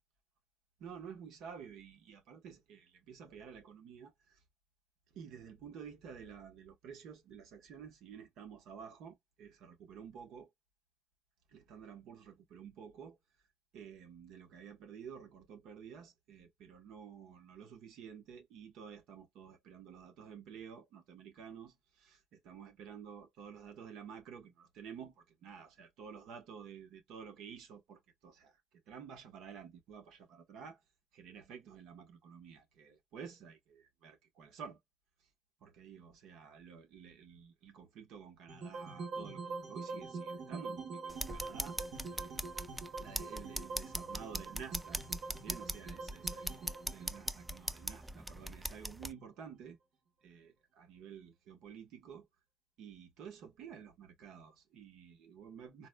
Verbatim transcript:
No, no es muy sabio y, y aparte eh, le empieza a pegar a la economía. Y desde el punto de vista de, la, de los precios de las acciones, si bien estamos abajo, eh, se recuperó un poco, el Standard and Poor's recuperó un poco eh, de lo que había perdido, recortó pérdidas, eh, pero no, no lo suficiente y todavía estamos todos esperando los datos de empleo norteamericanos, estamos esperando todos los datos de la macro, que no los tenemos, porque nada, o sea, todos los datos de, de todo lo que hizo, porque o sea, que Trump vaya para adelante y pueda vaya para atrás, genera efectos en la macroeconomía, que después hay que ver que, cuáles son. Porque digo, o sea, lo, le, el, el conflicto con Canadá, todo lo que hoy sigue, sigue estando un conflicto con Canadá, la, el, el desarmado del Nasdaq, bien, o sea, es, es, el Nasdaq, no, el Nasdaq, perdón, es algo muy importante eh, a nivel geopolítico y todo eso pega en los mercados. Y bueno, me, me,